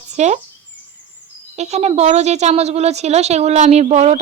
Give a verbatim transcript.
এখানে বড় যে চামচগুলো ছিল সেগুলো আমি বড়